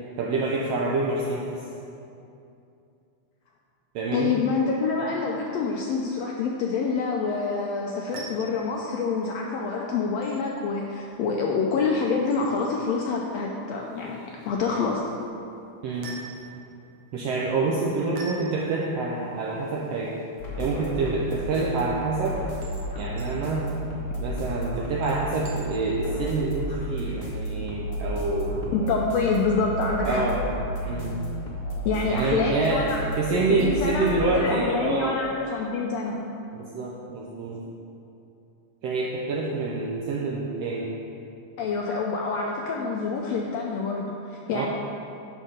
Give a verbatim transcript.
طب ليه ما اجيبش عربيه مرسيدس؟ طيب فاهمني؟ ما انت كده بقى لو جبت مرسيدس ورحت جبت فيلا وسافرت بره مصر ومش عارفه غيرت موبايلك و... و... وكل الحاجات دي، ما خلاص الفلوس هت... هت... يعني هتخلص. مم. مش عارف، او بص الدولار ممكن تختلف على على حسب حاجه. يعني ممكن ت- تختلف على حسب، يعني انا مثلا تختلف على حسب إيه، السن اللي انت فيه يعني، او التوقيت بالظبط، عندك حق. اه مم. يعني يعني احلامي وانا هي في عندي سني ستين في سنه سني غير دلوقتي احلامي وانا عندي اه. خمسين سنه. بالظبط مظبوط. فهي بتختلف من سن للتاني. ايوه ف... و- وعلى فكره من ظروف للتانيه برضه. يعني اه